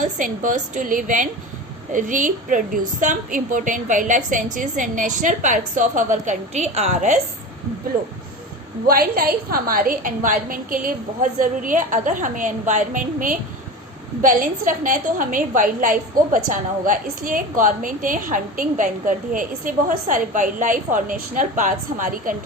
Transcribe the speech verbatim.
and birds to live and reproduce. Some important wildlife sanctuaries and national parks of our country are as below. Wild life हमारे environment के लिए बहुत ज़रूरी है. अगर हमें एनवायरनमेंट में बैलेंस रखना है तो हमें वाइल्ड लाइफ को बचाना होगा. इसलिए गवर्नमेंट ने हंटिंग बैन कर दी है. इसलिए बहुत सारे वाइल्ड लाइफ और नेशनल पार्क्स हमारी कंट्री